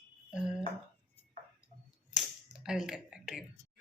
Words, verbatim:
uh, I will get back to you.